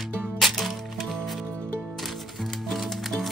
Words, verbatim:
(no speech)